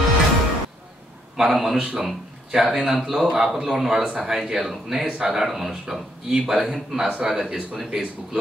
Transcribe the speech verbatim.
మన మనుషులం చేతైనంతలో ఆపదలో ఉన్న వాళ్ళ సహాయం చేయాలనుకునే సాధారణ మనుషులం. ఈ బలహీనతను ఆసరాగా చేసుకుని ఫేస్బుక్ లో